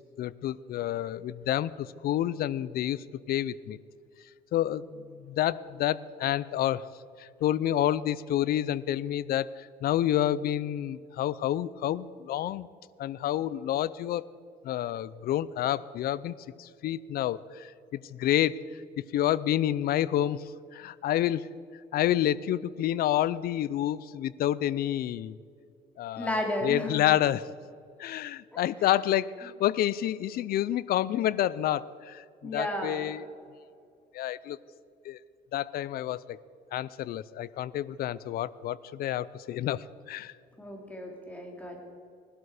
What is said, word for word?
uh, to uh, with them to schools, and they used to play with me. So uh, that that aunt or told me all these stories and tell me that now you have been how how how long and how large you are uh, grown up. You have been six feet now. It's great. If you are been in my home, i will I will let you to clean all the roofs without any uh, lad- Ladder. ladder. I thought like, okay, is she is she gives me compliment or not? That way, Yeah. mm, yeah, it looks. eh, That time I was like answerless. I can't able to answer what what should I have to say now. Okay, okay, I got